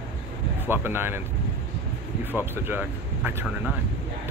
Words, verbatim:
Flop a nine and he flops the jack. I turn a nine.